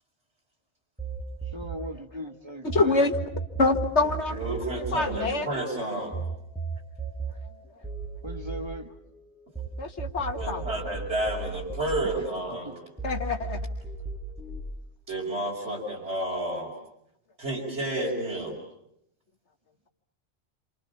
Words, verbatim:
What you weird stuff going on? Prince song. What you say, baby? That shit probably talking about that diamond and pearl song. That motherfucking uh, pink cadmium.